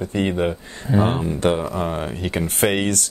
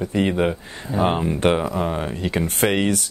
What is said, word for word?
the mm-hmm. um, the uh, he can phase.